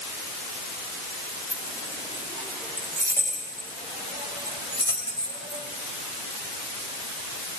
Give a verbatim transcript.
(no speech)